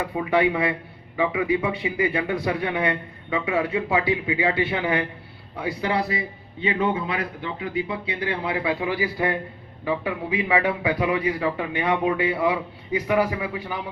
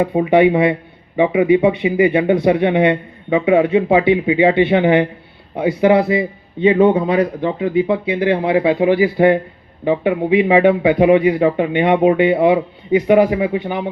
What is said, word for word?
Full time है, doctor दीपक Shinde general surgeon है, doctor Arjun Patil paediatrician है। इस तरह से ये लोग हमारे, डॉक्टर दीपक केंद्रे हमारे पैथोलॉजिस्ट है, डॉक्टर मुबीन मैडम पैथोलॉजिस्ट, डॉक्टर नेहा बोर्डे, और इस तरह से मैं कुछ नाम